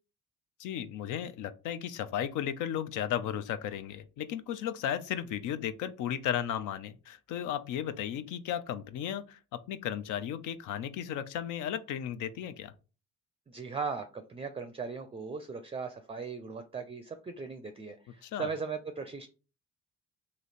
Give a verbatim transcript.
जी, मुझे लगता है कि सफाई को लेकर लोग ज़्यादा भरोसा करेंगे, लेकिन कुछ लोग शायद सिर्फ वीडियो देखकर पूरी तरह ना माने। तो आप ये बताइए कि क्या कंपनियां अपने कर्मचारियों के खाने की सुरक्षा में अलग ट्रेनिंग देती हैं क्या? जी हाँ, कंपनियां कर्मचारियों को सुरक्षा, सफाई, गुणवत्ता की सबकी ट्रेनिंग देती है। अच्छा। समय-समय पर प्रशिक्षण